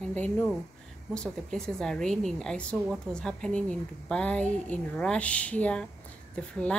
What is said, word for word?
And I know most of the places are raining. I saw what was happening in Dubai, in Russia, the flood.